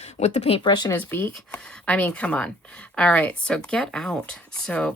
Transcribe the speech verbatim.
with the paintbrush in his beak. I mean, come on. All right, so get out. So